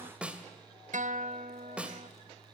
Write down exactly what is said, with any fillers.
(no speech)